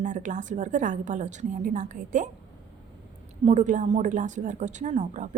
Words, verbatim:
రెండున్నర గ్లాసుల వరకు రాగి పాలు వచ్చినాయండి. నాకైతే మూడు గ్లా మూడు గ్లాసుల వరకు వచ్చినా నో ప్రాబ్లం.